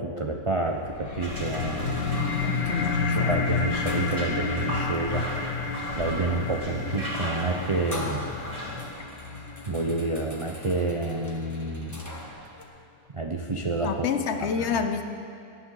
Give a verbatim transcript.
tutte le parti, capito? Queste parti hanno salito la bene discesa, la bene un po' con tutto, non è che, voglio dire, non è che è difficile da... No, pensa che io la